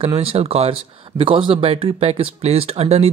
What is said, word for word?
conventional cars because the battery pack is placed underneath